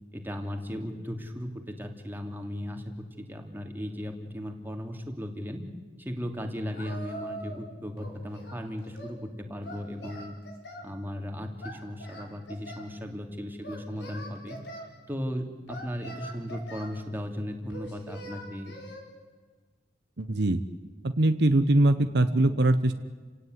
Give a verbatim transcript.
এটা আমার যে উদ্যোগ শুরু করতে চাচ্ছিলাম, আমি আশা করছি যে আপনার এই যে আপনি আমার পরামর্শগুলো দিলেন, সেগুলো কাজে লাগিয়ে আমি আমার যে উদ্যোগ অর্থাৎ আমার ফার্মিংটা শুরু করতে পারবো এবং আমার আর্থিক সমস্যা বা বাকি যে সমস্যাগুলো ছিল সেগুলো সমাধান হবে। তো আপনার এত সুন্দর পরামর্শ দেওয়ার জন্য ধন্যবাদ আপনাকে। জি, আপনি একটি রুটিন মাফিক কাজগুলো করার চেষ্টা